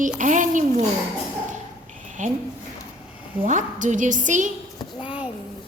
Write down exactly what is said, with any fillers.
The animal. And what do you see? Lion.